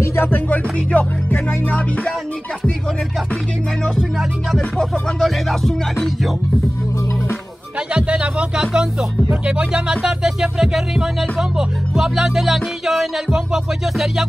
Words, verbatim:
Y ya tengo el brillo, que no hay Navidad ni castigo en el castillo, y menos una niña del pozo cuando le das un anillo. Cállate la boca, tonto, porque voy a matarte siempre que rimo en el bombo. Tú hablas del anillo en el bombo, pues yo sería